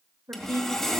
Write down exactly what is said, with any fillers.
Repeat.